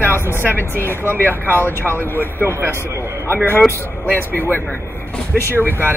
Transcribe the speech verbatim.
twenty seventeen Columbia College Hollywood Film Festival. I'm your host, Lance B. Whitmer. This year we've got